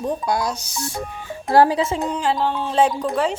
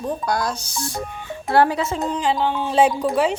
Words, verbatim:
bukas. Marami kasing anong live ko guys.